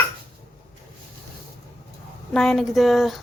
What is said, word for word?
நான் எனக்கு இது